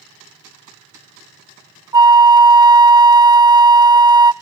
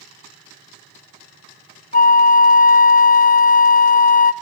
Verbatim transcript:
(no speech)